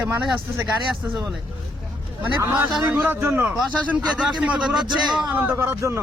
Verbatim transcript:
মানুষ আসতেছে, গাড়ি আসতেছে বলে, মানে প্রশাসন ঘোরার জন্য, প্রশাসন কে মদত দিচ্ছে আনন্দ করার জন্য।